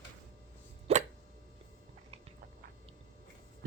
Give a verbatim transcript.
(no speech)